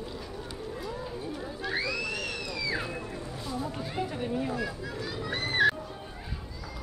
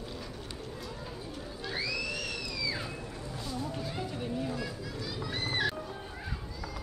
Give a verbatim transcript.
もっと近いとこで見ようよ。